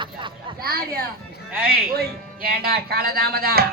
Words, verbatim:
ஏண்டா காலதாமதா